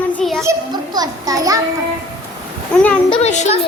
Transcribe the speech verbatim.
ഞാൻ രണ്ട് മെഷീൻ